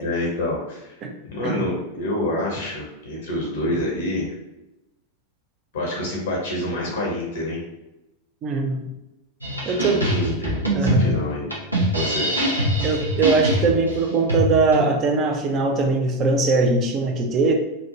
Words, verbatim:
É, então, mano, eu acho que entre os dois aí, eu acho que eu simpatizo mais com a Inter, hein? Uhum. Eu tô... Inter, nessa uhum. final aí. Você? Eu, eu acho que também por conta da... Até na final também de França e Argentina que teve,